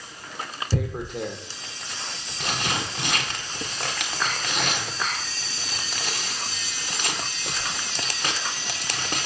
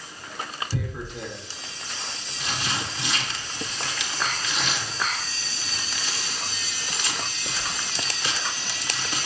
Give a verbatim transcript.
paper tear.